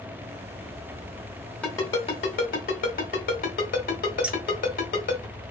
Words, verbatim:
(no speech)